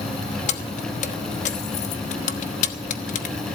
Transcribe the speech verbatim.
(no speech)